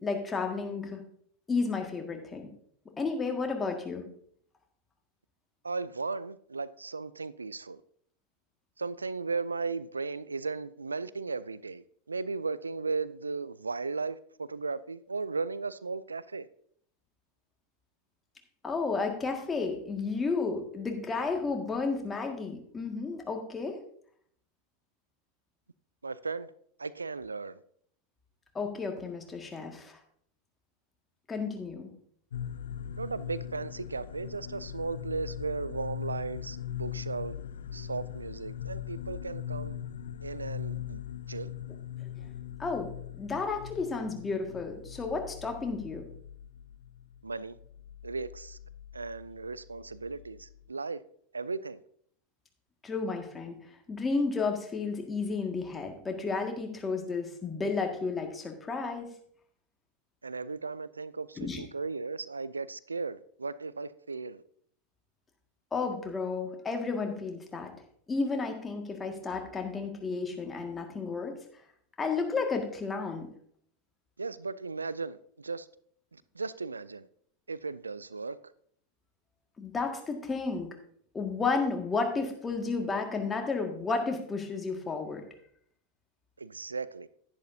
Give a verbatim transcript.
Like traveling is my favorite thing. Anyway, what about you? I want like something peaceful, something where my brain isn't melting every day. Maybe working with uh, wildlife photography or running a small cafe. Oh, a cafe. You, the guy who burns Maggie. Mm-hmm. Okay. My friend, I can learn. Okay, okay, mister Chef. Continue. Not a big fancy cafe, just a small place where warm lights, bookshelf, soft music, and people can come in and chill. Oh, that actually sounds beautiful. So, what's stopping you? Money, risk, and responsibilities, life, everything. True, my friend. Dream jobs feels easy in the head, but reality throws this bill at you like surprise. And every time I think of switching careers, I get scared. What if I fail? Oh, bro, everyone feels that. Even I think if I start content creation and nothing works, I look like a clown. Yes, but imagine, just just imagine if it does work. That's the thing. One what if pulls you back, another what if pushes you forward. Exactly.